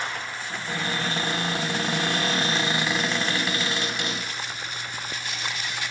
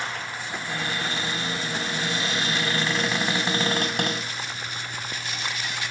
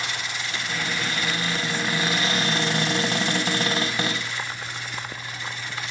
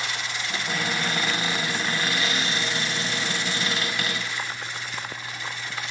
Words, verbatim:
(no speech)